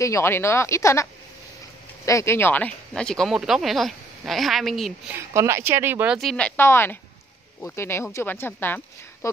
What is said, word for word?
Cây nhỏ thì nó ít thân á. Đây cây nhỏ này, nó chỉ có một gốc này thôi. Đấy, hai mươi nghìn. Còn loại cherry Brazil loại to này. Ui cây này hôm trước bán một trăm tám mươi. Thôi